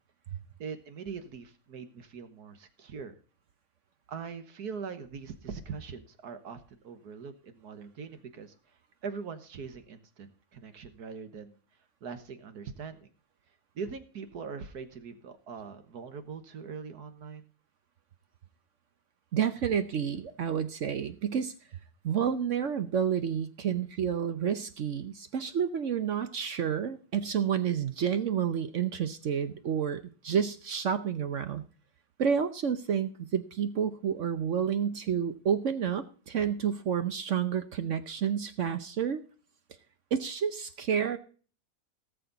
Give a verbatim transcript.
It immediately f- made me feel more secure. I feel like these discussions are often overlooked in modern dating because everyone's chasing instant connection rather than lasting understanding. Do you think people are afraid to be vul- uh, vulnerable too early online? Definitely, I would say, because vulnerability can feel risky, especially when you're not sure if someone is genuinely interested or just shopping around. But I also think the people who are willing to open up tend to form stronger connections faster. It's just scare.